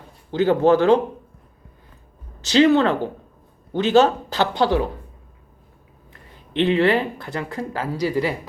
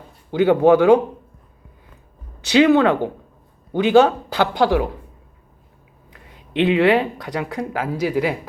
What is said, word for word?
우리가 뭐 하도록? 질문하고 우리가 답하도록 인류의 가장 큰 난제들의